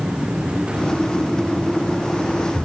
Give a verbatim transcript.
(no speech)